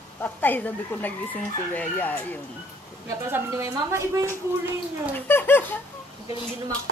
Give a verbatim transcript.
Patay, sabi ko nagising si Leia. Yun. Kaya pala sabi niya, mama, iba yung kulay niya. Magaling din